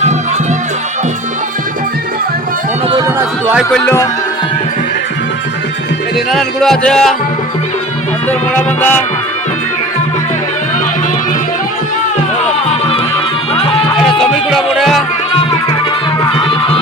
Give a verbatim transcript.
কোনো বলল না, শুধু হাই করলো। এই নারায়ণগুলো আছে আমাদের মোড়া বান্ধা। জমিগুড়া মোড়ে